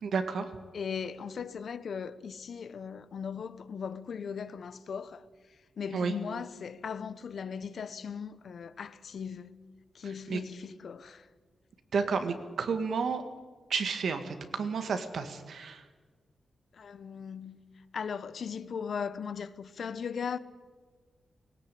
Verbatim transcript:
D'accord. Et en fait, c'est vrai que ici, euh, en Europe, on voit beaucoup le yoga comme un sport, mais pour Oui. moi, c'est avant tout de la méditation euh, active qui Mais modifie le corps. d'accord, mais comment tu fais en fait? Comment ça se passe? Euh, alors, tu dis pour, euh, comment dire, pour faire du yoga.